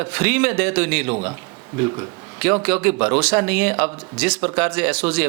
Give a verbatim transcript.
Free में दे तो नहीं लूँगा बिल्कुल, क्यों? क्योंकि भरोसा नहीं है। अब जिस प्रकार से एसओजी